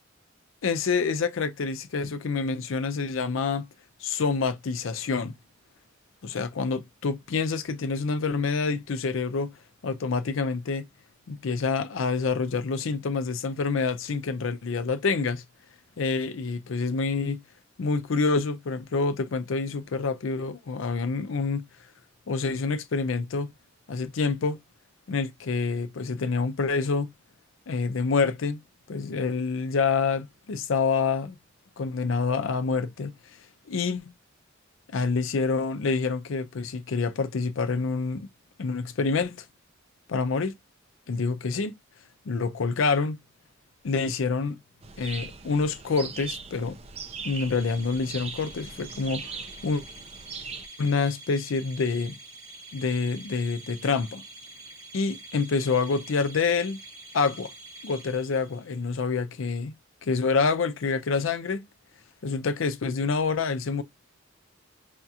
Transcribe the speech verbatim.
Ese, esa característica, eso que me mencionas, se llama somatización. O sea, cuando tú piensas que tienes una enfermedad y tu cerebro automáticamente empieza a desarrollar los síntomas de esta enfermedad sin que en realidad la tengas. Eh, y pues es muy, muy curioso. Por ejemplo, te cuento ahí súper rápido, o había un, un- o se hizo un experimento hace tiempo en el que pues se tenía un preso eh, de muerte, pues él ya estaba condenado a a muerte. Y a él le hicieron, le dijeron que pues si quería participar en un, en un experimento para morir. Él dijo que sí, lo colgaron, le hicieron eh, unos cortes, pero en realidad no le hicieron cortes, fue como un- una especie de, de, de, de trampa. Y empezó a gotear de él agua, goteras de agua. Él no sabía que, que eso era agua, él creía que era sangre. Resulta que después de una hora él se murió